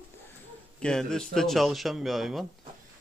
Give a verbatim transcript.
Genelde üstte çalışan bir hayvan.